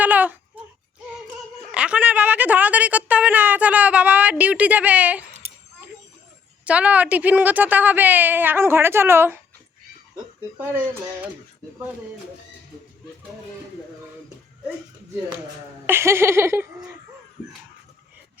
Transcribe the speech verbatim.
চলো এখন আর বাবাকে ধরাধরি করতে হবে না, চলো বাবা ডিউটি যাবে, চলো টিফিন গোছাতে হবে, এখন ঘরে চলো।